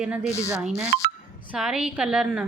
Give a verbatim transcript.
ਇਹਨਾਂ ਦੇ ਡਿਜ਼ਾਈਨ ਹੈ, ਸਾਰੇ ਹੀ ਕਲਰ ਨਵੇਂ